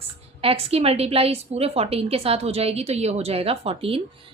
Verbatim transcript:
x की multiply इस पूरे फोर्टीन के साथ हो जाएगी, तो ये हो जाएगा फोर्टीन